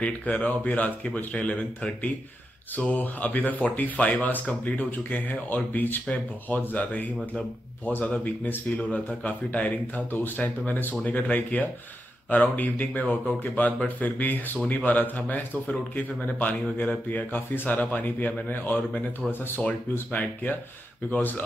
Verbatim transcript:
Wait कर रहा हूँ। अभी रात के बज रहे हैं इलेवन थर्टी। सो अभी तक फोर्टी फाइव आवर्स कंप्लीट हो चुके हैं और बीच में बहुत ज्यादा ही मतलब बहुत ज्यादा वीकनेस फील हो रहा था, काफी टायरिंग था। तो उस टाइम पे मैंने सोने का ट्राई किया अराउंड इवनिंग में वर्कआउट के बाद, बट फिर भी सो नहीं पा रहा था मैं। तो फिर उठ के फिर मैंने पानी वगैरह पिया, काफी सारा पानी पिया मैंने, और मैंने थोड़ा सा सॉल्ट भी उसमें ऐड किया बिकॉज